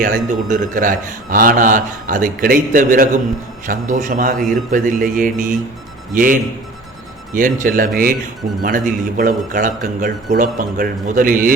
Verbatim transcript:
அலைந்து கொண்டிருக்கிறாய். ஆனால் அது கிடைத்த பிறகும் சந்தோஷமாக இருப்பதில்லையே நீ. ஏன் ஏன் செல்லமே உன் மனதில் இவ்வளவு கலக்கங்கள், குழப்பங்கள்? முதலில்